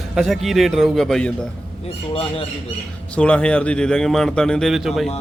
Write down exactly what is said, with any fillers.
ਅੱਛਾ ਕੀ ਰੇਟ ਰਹੂਗਾ ਬਾਈ ਇਹਦਾ? ਇਹ ਸੋਲਾਂ ਹਜ਼ਾਰ ਦੀ ਦੇ ਦੇ ਸੋਲਾਂ ਹਜ਼ਾਰ ਦੀ ਦੇ ਦਾਂਗੇ ਮਾਨਤਾਨੇ ਦੇ ਵਿੱਚੋਂ ਬਾਈ।